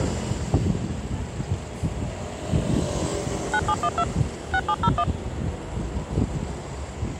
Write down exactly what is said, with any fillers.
(no speech)